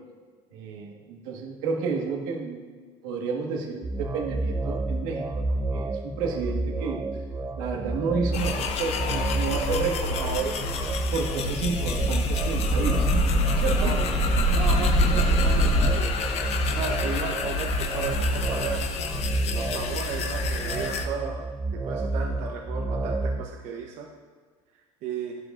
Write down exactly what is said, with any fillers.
Eh, entonces, creo que es lo que podríamos decir de Peña Nieto en México. Eh, es un presidente que, la verdad, no hizo muchas cosas, no va a ser recordado por cosas importantes que no hizo, ¿cierto? Después de tanta reforma, tanta cosa que hizo, y